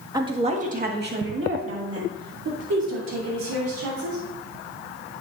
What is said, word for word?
I'm delighted to have you show your nerve now and then, but please don't take any serious chances.